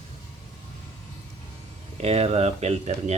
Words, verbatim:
air filternya